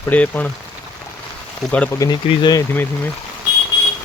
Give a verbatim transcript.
આપણે પણ ઉગાડ પગે નીકળી જાય ધીમે ધીમે.